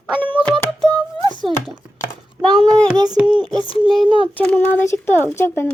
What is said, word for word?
Annem o zaman nasıl olacak? Ben onlara resim, resimlerini atacağım. Onlar da çıktı alacak benim.